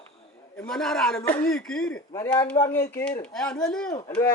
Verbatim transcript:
Mana ra là luang nghi kí. Mà đi ăn luang nghi kí. À luang liu.